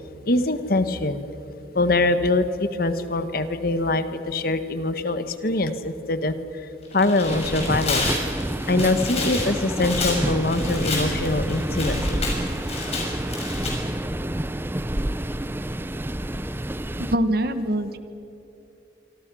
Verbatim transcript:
Easing tension, vulnerability transform everyday life into shared emotional experience instead of parallel survival. I now see peace as essential for long-term emotional intimacy. Vulnerability